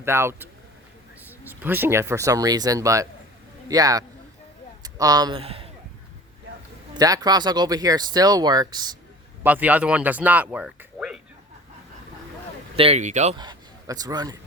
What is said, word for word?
without pushing it for some reason, but yeah. Um, that crosswalk over here still works, but the other one does not work. Wait. There you go. Let's run it.